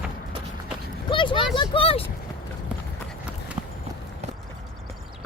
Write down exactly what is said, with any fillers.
Koş abla koş.